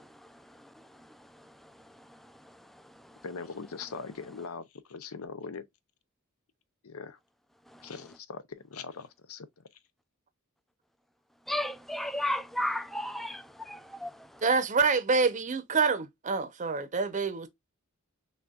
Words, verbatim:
Then everyone just started getting loud because, you know, when you, yeah, so everyone started getting loud after I said that. That's right, baby. You cut him. Oh, sorry. That baby was